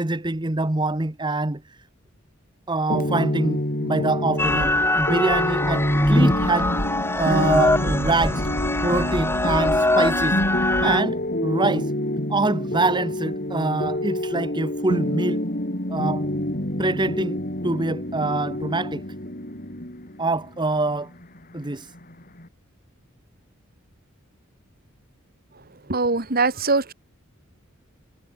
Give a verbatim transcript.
Visiting in the morning and uh, finding by the afternoon. Biryani at least has uh, rice, protein, and spices, and rice, all balanced. Uh, it's like a full meal, uh, pretending to be uh, dramatic of uh, this. Oh, that's so